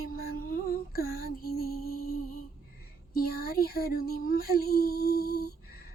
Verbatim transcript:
ಮಂಕಾಗಿದೆ ಯಾರಿಹರು ನಿಮ್ಮಲಿ